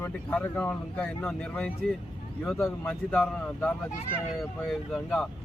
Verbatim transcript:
కార్యక్రమాలు ఇంకా ఎన్నో నిర్వహించి యువతకు మంచి దారి దారిలో తీసుకుపోయే విధంగా